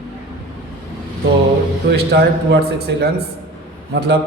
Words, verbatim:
तो to strive towards excellence मतलब